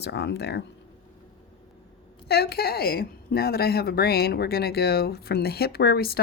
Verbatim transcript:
are on there. Okay, now that I have a brain, we're gonna go from the hip where we stopped